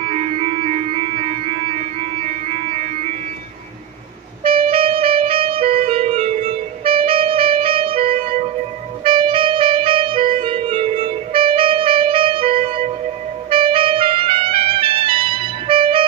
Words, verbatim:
(no speech)